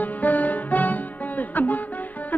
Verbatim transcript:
అమ్మా